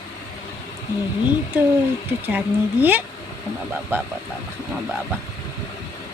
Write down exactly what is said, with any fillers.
এই তো একটু চাটনি দিয়ে বাবা বাবা বাবা বাবা